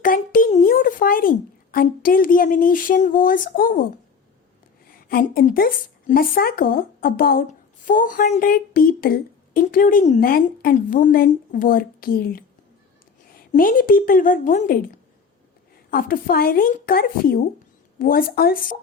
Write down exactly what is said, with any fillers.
continued firing until the ammunition was over. And in this massacre, about four hundred people, including men and women, were killed. Many people were wounded. After firing, curfew was also